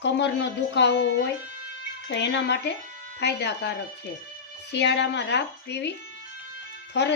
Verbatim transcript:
કમરનો દુખાવો હોય તો એના માટે ફાયદાકારક છે. શિયાળામાં રાબ પીવી ફરજ